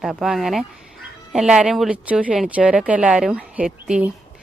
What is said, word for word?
അപ്പോൾ അങ്ങനെ എല്ലാവരെയും വിളിച്ചു, ക്ഷണിച്ചവരൊക്കെ എല്ലാവരും എത്തി.